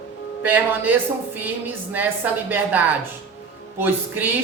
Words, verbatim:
permaneçam firmes nessa liberdade, pois Cristo